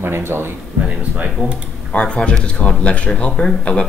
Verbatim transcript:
My name's Ollie. My name is Michael. Our project is called Lecture Helper, a web